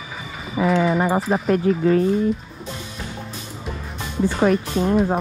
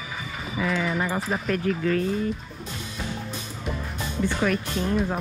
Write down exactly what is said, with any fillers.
É, negócio da Pedigree. Biscoitinhos, ó.